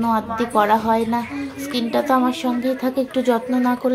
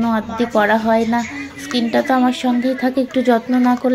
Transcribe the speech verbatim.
আত্তি করা হয় না। স্কিনটা তো আমার সঙ্গেই থাকে, একটু যত্ন না করলে